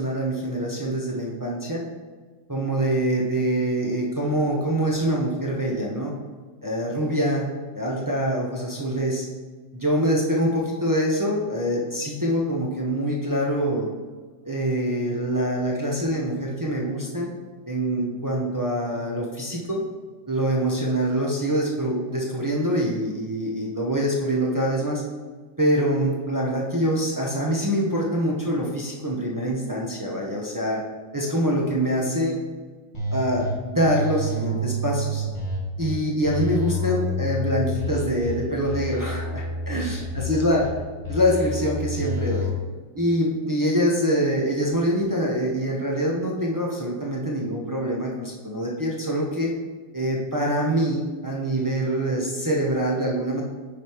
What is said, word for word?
a mi generación desde la infancia, como de de, eh, cómo cómo es una mujer bella, ¿no? Eh, rubia, alta, ojos azules. Yo me despego un poquito de eso, eh, sí tengo como que muy claro, eh, la la clase de mujer que me gusta en cuanto a lo físico, lo emocional lo sigo descu descubriendo y y y lo voy descubriendo cada vez más. Pero la verdad que yo, s o sea, a mí sí me importa mucho lo físico en primera instancia, vaya, o sea, es como lo que me hace, ah, dar los siguientes pasos. Y y a mí me gustan, eh, blanquitas de de pelo negro. Así es la es la descripción que siempre doy. Y y ella es, eh, ella es morenita, eh, y en realidad no tengo absolutamente ningún problema con su tono de piel, solo que, eh, para mí, a nivel cerebral, de alguna ma